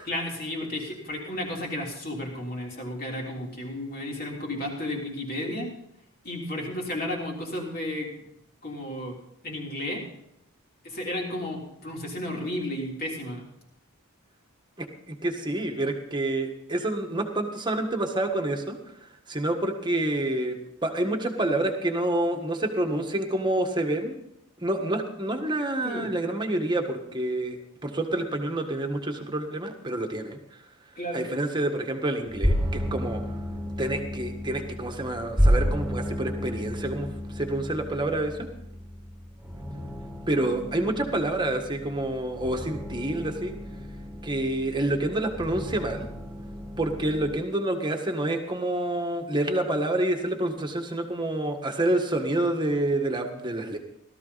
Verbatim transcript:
Claro, sí, porque hay ge- por ejemplo, una cosa que era súper común en esa época era como que un weón hiciera un copy-paste de Wikipedia y, por ejemplo, si hablara como cosas de, como en inglés, ese- eran como pronunciación horrible y pésima. Es que sí, pero es que eso no es tanto solamente pasaba con eso, sino porque pa- hay muchas palabras que no, no se pronuncian como se ven. No, no es, no es la, la Sí, gran mayoría, porque por suerte el español no tiene mucho ese problema, pero lo tiene. A claro. diferencia de, por ejemplo, el inglés, que es como, tenés que, tienes que, ¿cómo se llama? Saber cómo, así por experiencia, cómo se pronuncian las palabras a veces. Pero hay muchas palabras así como, o sin tilde, así, que el loquendo las pronuncia mal, porque el loquendo lo que hace no es como leer la palabra y hacer la pronunciación, sino como hacer el sonido de, de la, de las letras.